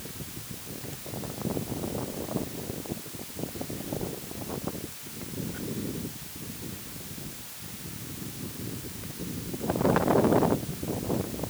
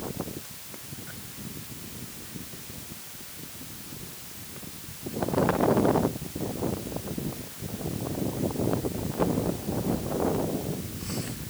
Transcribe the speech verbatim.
(no speech)